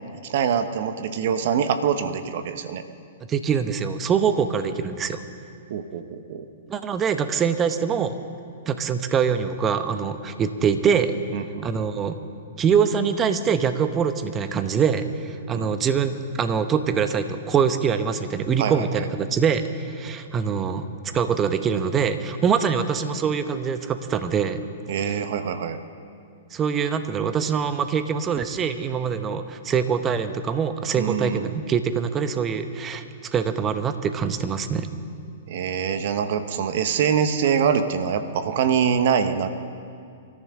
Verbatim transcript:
行きたいなって思ってる企業さんにアプローチもできるわけですよね。できるんですよ。双方向からできるんですよ。ほうほうほうほう。なので学生に対してもたくさん使うように僕はあの言っていて、うん、あの企業さんに対して逆アプローチみたいな感じで、あの自分あの取ってくださいと、こういうスキルありますみたいに売り込むみたいな形で、はいはいはい、あの使うことができるので、もうまさに私もそういう感じで使ってたので、えー、はいはいはい、そういうなんていうんだろう、私のまあ経験もそうですし、今までの成功体験とかも成功体験とか聞いていく中でそういう使い方もあるなって感じてますね。えー、じゃあなんかやっぱその エスエヌエス 性があるっていうのはやっぱ他にないな